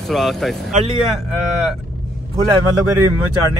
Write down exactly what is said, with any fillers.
सुराख था इसमें कर लिया फुल है मतलब रिम में चढ़ने